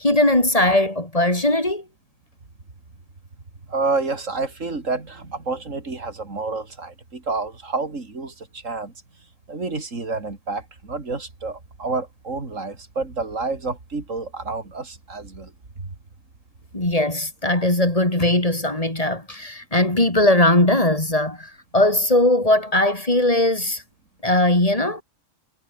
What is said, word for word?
hidden inside opportunity? Uh, yes, I feel that opportunity has a moral side because how we use the chance we receive an impact not just uh, our own lives but the lives of people around us as well. Yes, that is a good way to sum it up. And people around us. Uh, also, what I feel is, uh, you know,